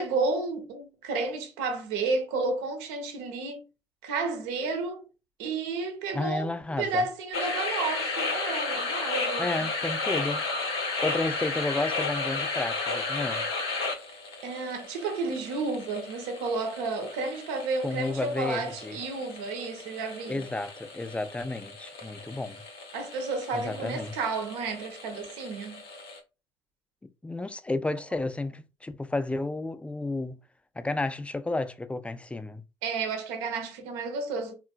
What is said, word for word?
Pegou um, um creme de pavê, colocou um chantilly caseiro e Ah, ela pegou um arrasa. pedacinho da banoffee. É, arrasa. É, tem tudo. Outra receita que eu gosto é bombom de prato, já comeu? É, tipo aquele de uva, que você coloca o creme de pavê, o Com creme de uva chocolate verde. e uva, isso, eu já vi. Exato, exatamente. Muito bom. As pessoas fazem com Exatamente. Nescau, não é? Pra ficar docinho. Não sei, pode ser. Eu sempre, tipo, fazia o, o- a ganache de chocolate pra colocar em cima. É, eu acho que a ganache fica mais gostoso.